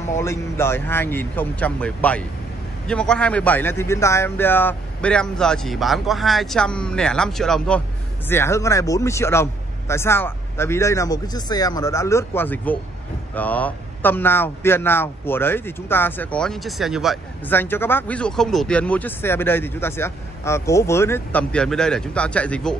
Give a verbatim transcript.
Morning đời hai nghìn không trăm mười bảy. Nhưng mà con hai mười bảy này thì bên đây em bên em giờ chỉ bán có hai trăm lẻ năm triệu đồng thôi, rẻ hơn con này bốn mươi triệu đồng. Tại sao ạ? Tại vì đây là một cái chiếc xe mà nó đã lướt qua dịch vụ. Đó, tầm nào, tiền nào của đấy thì chúng ta sẽ có những chiếc xe như vậy dành cho các bác. Ví dụ không đủ tiền mua chiếc xe bên đây thì chúng ta sẽ à, cố với hết tầm tiền bên đây để chúng ta chạy dịch vụ.